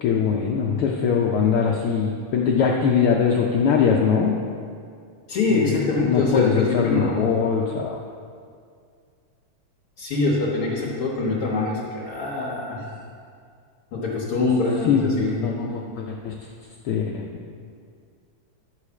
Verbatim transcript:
Qué bueno, qué feo andar así, de ya actividades rutinarias, ¿no? Sí, exactamente, o No sea, puedes echar una prácticamente bolsa. sí, o sea, tenía que ser todo con mi otra mano, así que, ah, no te acostumbras y Sí, así. no, este,